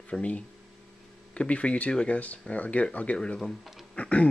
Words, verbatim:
for me. Could be for you too, I guess. I'll get I'll get rid of them.